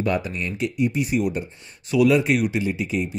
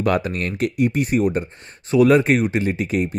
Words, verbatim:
बात नहीं है। इनके ईपीसी ऑर्डर, सोलर के यूटिलिटी के ईपीसी